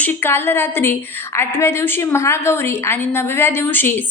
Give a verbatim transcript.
काल रात्री, आठव्या दिवशी महागौरी आणि नवव्या दिवशी